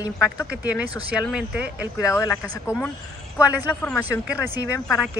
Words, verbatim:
el impacto que tiene socialmente el cuidado de la casa común. ¿Cuál es la formación que reciben para que